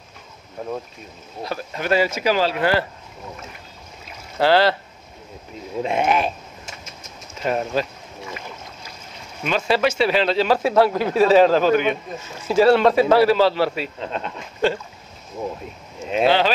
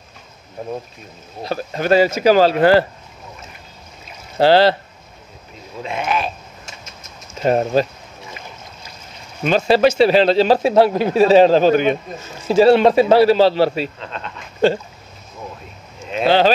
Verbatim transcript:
Bloch की हवे तो चिका माल के हां हां खैर भाई मरसे बचते भेड़ जे मरसे भांग भी भी रहना बहुत रही है जनरल मरसे भांग दे माद मरसी ओ हां